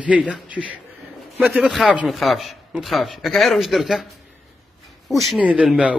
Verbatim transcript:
هيدا شوف ما تخافش ما تخافش ما تخافش راك عارف واش درت ها؟ وشنو هذا الماء؟